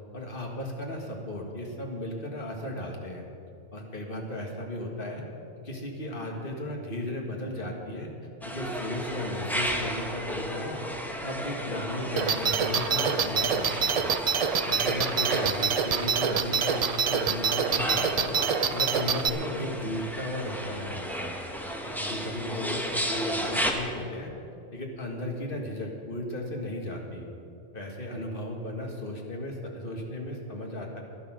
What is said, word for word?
और आपस का ना सपोर्ट, ये सब मिलकर ना असर डालते हैं। और कई बार तो ऐसा भी होता है कि किसी की आदतें थोड़ा धीरे धीरे बदल जाती है, तो सोच या महसूस करने का तरीका ना अपनी पुरानी पहचान से जुड़ जाता है। जैसे कभी कभी आवाज़ बदलना, चीज़ें करने का तरीका या कहीं से एक दृढ़ता और अपनापन आता है। कभी कभी लोग बाहर आगे तो होते हैं, लेकिन अंदर की ना झिझक पूरी तरह से नहीं जाती। वैसे अनुभवों पर ना सोचने में सोचने में समझ आता है